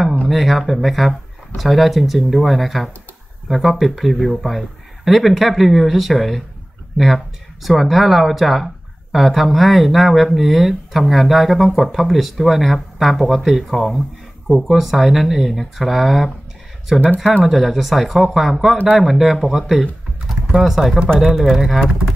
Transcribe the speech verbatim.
นี่ครับเห็นไหมครับใช้ได้จริงๆด้วยนะครับแล้วก็ปิดพรีวิวไปอันนี้เป็นแค่พรีวิวเฉยๆนะครับส่วนถ้าเราจะทำให้หน้าเว็บนี้ทำงานได้ก็ต้องกด Publish ด้วยนะครับตามปกติของ Google Sites นั่นเองนะครับส่วนด้านข้างเราจะอยากจะใส่ข้อความก็ได้เหมือนเดิมปกติก็ใส่เข้าไปได้เลยนะครับ